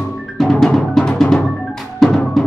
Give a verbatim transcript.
(no speech)